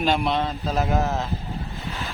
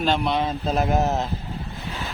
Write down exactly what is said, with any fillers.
naman talaga